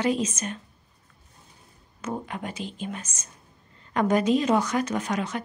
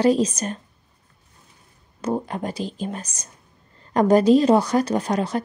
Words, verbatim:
ise bu abadiy emas. Abadiy rohat va farog'at